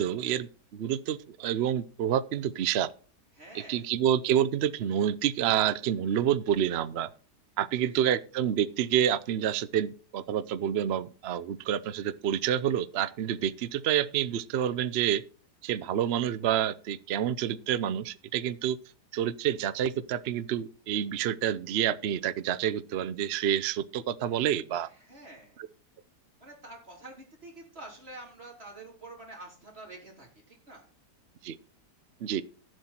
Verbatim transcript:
তো এর গুরুত্ব এবং প্রভাব কিন্তু বিশাল। একটি হ্যাঁ। কিবল কেবল কিন্তু একটি নৈতিক আর কি মূল্যবোধ বলি না আমরা। আপনি কিন্তু একজন ব্যক্তিকে আপনি যার সাথে কথাবার্তা বলবেন বা আ হুট করে আপনার সাথে পরিচয় হলো, তার কিন্তু ব্যক্তিত্বটাই আপনি বুঝতে পারবেন যে সে ভালো মানুষ বা তে কেমন চরিত্রের মানুষ। এটা কিন্তু চরিত্রের যাচাই করতে আপনি কিন্তু এই বিষয়টা দিয়ে আপনি তাকে যাচাই করতে পারেন যে সে সত্য কথা বলে বা হ্যাঁ। মানে তার কথার ভিত্তিতেই কিন্তু আসলে আমরা তাদের উপর মানে আস্থাটা রেখে থাকি। ঠিক না? জি, জি।